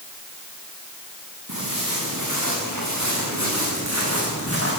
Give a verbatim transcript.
(no speech)